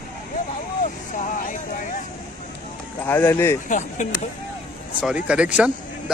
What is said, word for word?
काय झाले sorry correction